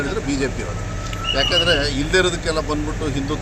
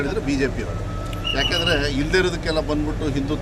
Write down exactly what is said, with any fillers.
BJP ಅವರು. ಯಾಕಂದರೆ ಇಲ್ಲಿರೋದಕ್ಕೆಲ್ಲ ಬಂದ್ಬಿಟ್ಟು ಹಿಂದುತ್ವ